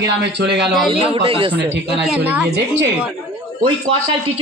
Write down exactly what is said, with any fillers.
গ্রামে চলে গেল ঠিকানা চলে গিয়ে দেখছে ওই কষাই